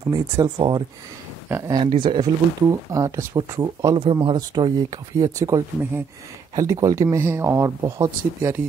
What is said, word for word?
itself और and these are available to uh, transport through all over Maharashtra। ये काफ़ी अच्छी क्वालिटी में है, हेल्दी क्वालिटी में है और बहुत सी प्यारी